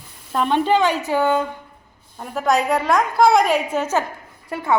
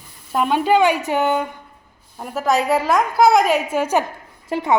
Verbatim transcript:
सामान ठेवायचं आणि आता टायगरला खावा द्यायचं. चल चल खावा.